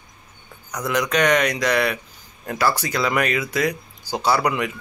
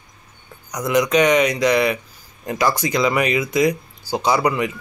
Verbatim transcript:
அதில் இருக்க இந்த டாக்ஸிக் எல்லாமே இழுத்து ஸோ கார்பன்